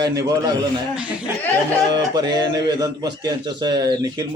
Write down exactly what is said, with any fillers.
काय निभावं लागलं नाही, त्यामुळं पर्यायाने वेदांत मस्के यांच्या निखिल